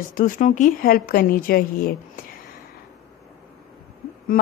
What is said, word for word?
दूसरों की हेल्प करनी चाहिए।